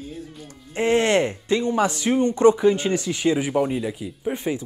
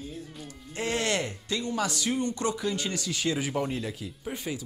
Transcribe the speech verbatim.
É, tem um macio e um crocante nesse cheiro de baunilha aqui. Perfeito.